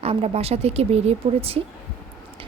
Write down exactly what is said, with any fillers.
আমরা বাসা থেকে বেরিয়ে পড়েছি।